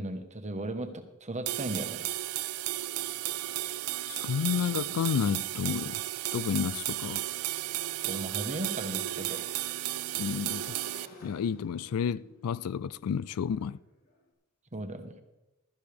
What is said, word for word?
のに、例えば俺も育ちたいんだよね。そんなかかんないと思うよ。特に夏とかは。でも初めようから見つけて。うん。いや、いいと思うよ。それでパスタとか作るの超うまい。そうだよね。